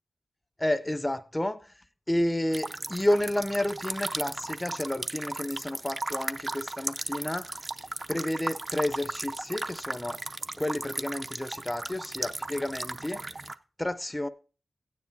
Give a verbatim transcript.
Eh, esatto. E io nella mia routine classica, cioè la routine che mi sono fatto anche questa mattina, prevede tre esercizi che sono quelli praticamente già citati, ossia piegamenti, trazione